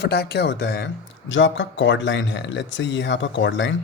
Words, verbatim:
attack क्या होता है, जो आपका कॉर्ड लाइन है, लेट्स से ये है आपका कॉर्ड लाइन,